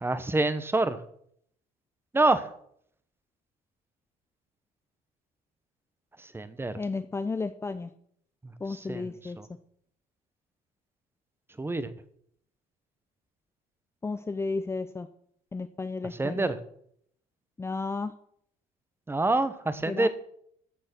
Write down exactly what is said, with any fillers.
Ascensor. No. Ascender. En español de España. ¿Cómo Ascenso. se dice eso? Subir. ¿Cómo se le dice eso en español de España? Ascender. No. No, ascender.